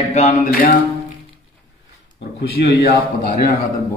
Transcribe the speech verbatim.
का आनंद लिया और खुशी हुई आप पधारे खातर।